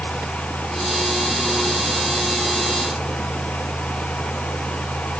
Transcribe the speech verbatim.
(no speech)